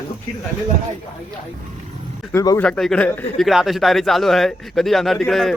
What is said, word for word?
तुम्ही बघू शकता इकडे इकडे आताची तयारी चालू आहे. कधी जाणार तिकडे